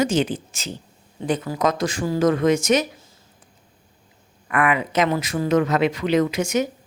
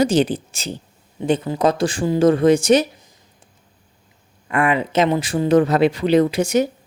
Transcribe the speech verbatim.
দিয়ে দিচ্ছি। দেখুন কত সুন্দর হয়েছে আর কেমন সুন্দরভাবে ফুলে উঠেছে।